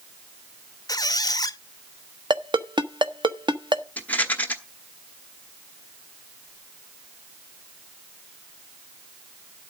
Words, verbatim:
(no speech)